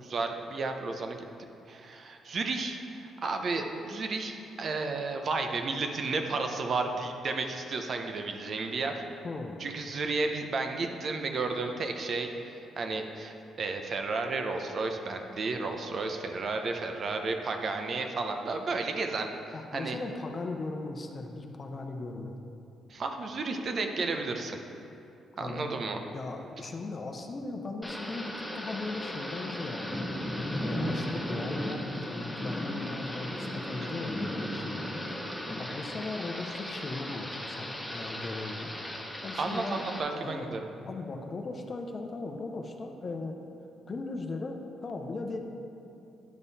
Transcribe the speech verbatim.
Güzel bir yer, Lozan'a gittim. Zürih, abi Zürih, ee, vay be milletin ne parası var demek istiyorsan gidebileceğin bir yer. Hmm. Çünkü Zürih'e ben gittim ve gördüğüm tek şey hani e, Ferrari, Rolls Royce, Bentley, Rolls Royce, Ferrari, Ferrari, Pagani falan da böyle gezen. Bak, hani Pagani görmeyi isterim, hiç Pagani görmedim. Ha Zürih'te denk gelebilirsin. Anladın mı? Ya şimdi aslında ya ben mesela bir tık daha böyle şeyler şey yani. Aslında doğal mesela Rodos'ta şeyi bulacak sana. Yani görevli. Anlat anlat belki ben giderim. Abi bak Rodos'tayken tamam Rodos'ta e, gündüzleri tamam ya de